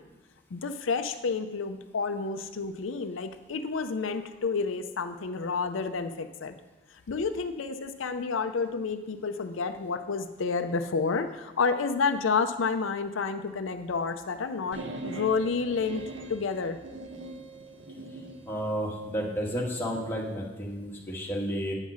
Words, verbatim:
The fresh paint looked almost too clean, like it was meant to erase something rather than fix it. Do you think places can be altered to make people forget what was there before? Or is that just my mind trying to connect dots that are not really linked together? Uh, that doesn't sound like nothing special